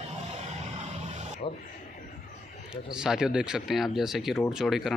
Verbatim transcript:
और साथियों देख सकते हैं आप जैसे कि रोड चौड़ीकरण